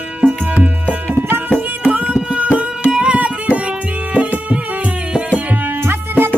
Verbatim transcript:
(no speech)